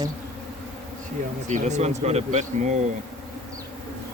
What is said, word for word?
See, this one's got a bit more